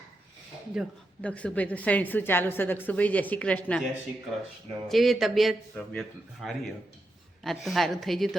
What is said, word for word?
જો દક્ષુભાઈ તો સાઈડ શું ચાલુ છે? દક્ષુભાઈ જય શ્રી કૃષ્ણ. જય શ્રી કૃષ્ણ. કેવી તબિયત? તબિયત સારી. આજ તો સારું થઈ ગયું.